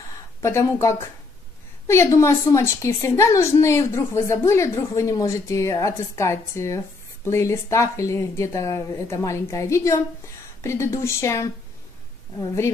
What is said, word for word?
потому как, ну, я думаю, сумочки всегда нужны, вдруг вы забыли, вдруг вы не можете отыскать в плейлистах или где-то это маленькое видео предыдущее. Время